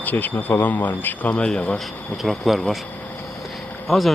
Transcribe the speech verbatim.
Çeşme falan varmış. Kamelya var. Oturaklar var. Az önce